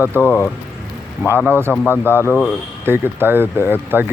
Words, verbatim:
తో మానవ సంబంధాలు తగ్గి